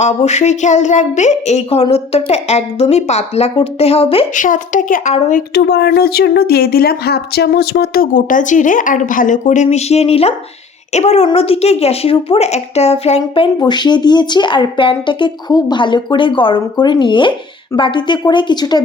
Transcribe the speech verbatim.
অবশ্যই খেয়াল রাখবে এই ঘনত্বটা একদমই পাতলা করতে হবে। স্বাদটাকে আরো একটু বাড়ানোর জন্য দিয়ে দিলাম হাফ চামচ মতো গোটা জিরে আর ভালো করে মিশিয়ে নিলাম। এবার অন্যদিকে গ্যাসের উপর একটা ফ্রাইং প্যান বসিয়ে দিয়েছি আর প্যানটাকে খুব ভালো করে গরম করে নিয়ে বাটিতে করে কিছুটা